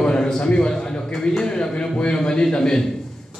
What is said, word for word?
Bueno, los amigos, a los que vinieron y a los que no pudieron venir también.